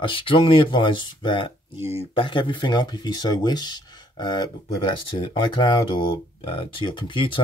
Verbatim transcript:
I strongly advise that you back everything up if you so wish, uh, whether that's to iCloud or uh, to your computer.